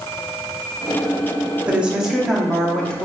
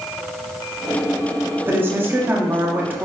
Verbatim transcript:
But it's Mister Dunbar what told